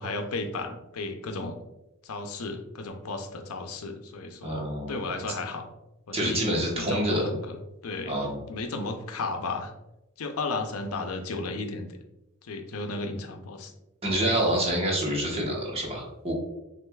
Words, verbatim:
还要背板背各种招式，各种 boss 的招式，所以说对我来说还好，我就是基本是比较通着的。过那个，对，啊。没怎么卡吧，就二郎神打的久了一点点，最最后那个隐藏 boss。你觉得二郎神应该属于是最难的了，是吧？五